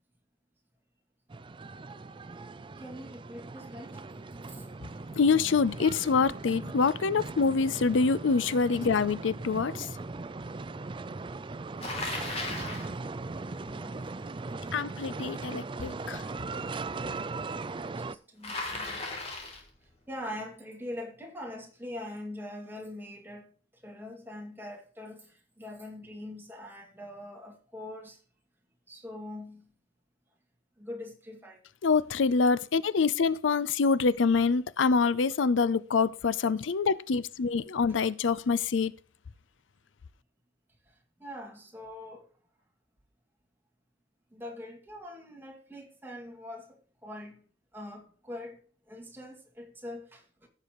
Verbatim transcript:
Can you repeat this line? You should, it's worth it. What kind of movies do you usually gravitate towards? I'm pretty eclectic. Just a minute. Yeah, I am pretty electric. Honestly, I enjoy well-made uh, thrillers and character-driven dreams, and uh, of course, so good sci-fi. Oh, thrillers. Any recent ones you'd recommend? I'm always on the lookout for something that keeps me on the edge of my seat. Yeah, so The Guilty on Netflix and was a quite uh, quite instance. It's a